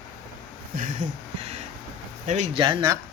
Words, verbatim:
Lamig dyan, nak.